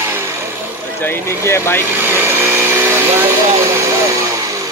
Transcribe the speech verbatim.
अच्छा इन्हीं की बाइक